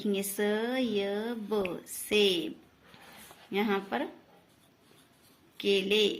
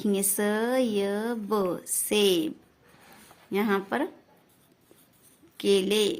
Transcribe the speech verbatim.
लिखेंगे स य ब सेब। यहाँ पर केले।